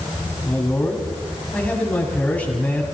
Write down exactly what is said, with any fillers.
My Lord, I have in my parish a man